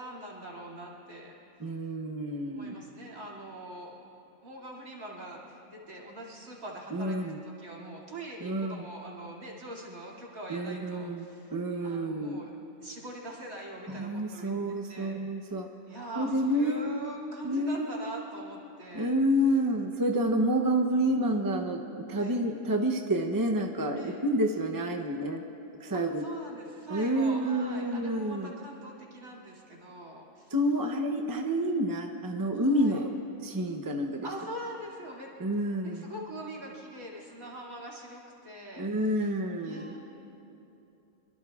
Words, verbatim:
なんなんだろうなってうー思いますん。ね。あの、モーガン・フリーマンが出て、同じスーパーでう働いてたん。時は、もうトイレに行くのうん。も、あのね、上司の許可をう得ないと、ん、うあの、もん。う絞り出せないよみたいなこああ、とを言ってそうそて、うそう。いや、ほいでそういね、う感じなんね、だなと思っうて。ーん、それであのモーガン・フリーマンがあの旅ええ。に旅してね、なんか行くええ。んですよね、会いにね、あ、最後。そうなんです。う最後、はい。あれもまたーん。感動的なんですけど。そう、あれあれいいな。あの海はい。のシーンかなんかであ、した。そうなんですよ。めうね、すん。ごく海が綺麗で砂浜が白くうて、いやーん。